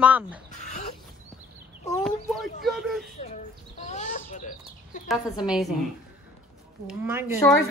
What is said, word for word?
Mom. Oh my goodness. Stuff is amazing. Oh my goodness. Shores